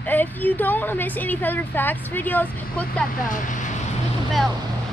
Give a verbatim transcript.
If you don't want to miss any Feathered Facts videos, click that bell. Click the bell.